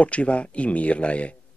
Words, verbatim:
očivá i mírna je.